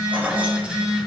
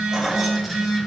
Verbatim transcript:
(no speech)